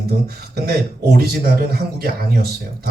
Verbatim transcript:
등. 근데 오리지널은 한국이 아니었어요.